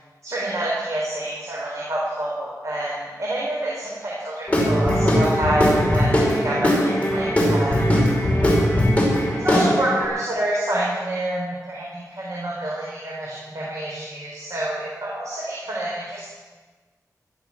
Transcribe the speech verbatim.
Certain amount of P S As are really helpful, and and I know that sometimes older people also have, uh, through the government, like, um social workers that are assigned to them for any kind of mobility or mesh memory issues, so it would also be kind of interest